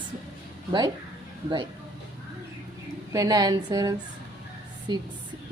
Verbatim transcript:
by y. Pen answer is six.